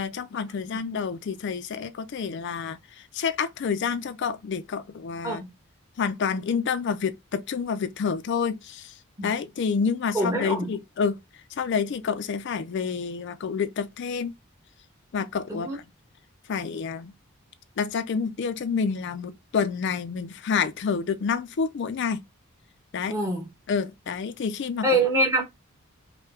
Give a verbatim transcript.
À, trong khoảng thời gian đầu thì thầy sẽ có thể là set up thời gian cho cậu để cậu Ờ, à, hoàn toàn yên tâm vào việc tập trung vào việc thở thôi. Đấy thì nhưng mà ổn sau đấy đấy ổn. thì ừ sau đấy thì cậu sẽ phải về và cậu luyện tập thêm, và cậu Đúng à, rồi. phải à, đặt ra cái mục tiêu cho mình là một tuần này mình phải thở được năm phút mỗi ngày. Đấy. Ừ. Ừ đấy thì khi mà Ê, cậu nghe năm